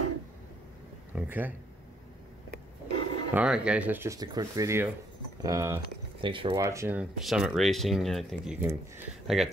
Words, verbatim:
Okay. All right, guys, that's just a quick video. Uh, thanks for watching Summit Racing. I think you can, I got